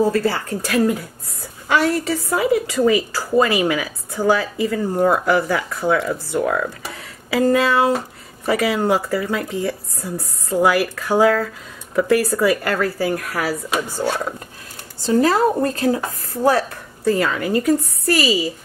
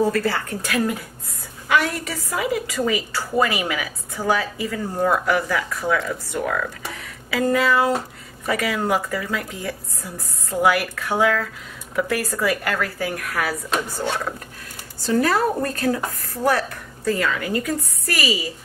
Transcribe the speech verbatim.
We'll be back in ten minutes. I decided to wait twenty minutes to let even more of that color absorb. And now, if I go and look, there might be some slight color, but basically everything has absorbed. So now we can flip the yarn, and you can see